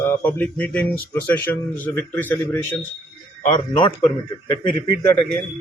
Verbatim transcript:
uh, public meetings, processions, victory celebrations are not permitted. Let me repeat that again.